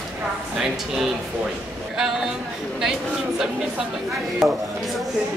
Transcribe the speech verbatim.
nineteen forty. Um, nineteen seventy something.